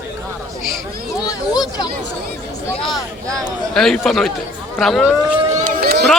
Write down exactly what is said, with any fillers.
Ej, panujte. Право.